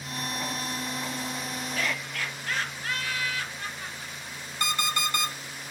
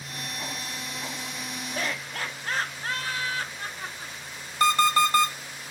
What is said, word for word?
(no speech)